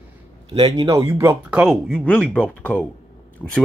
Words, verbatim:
letting you know you broke the code. You really broke the code. See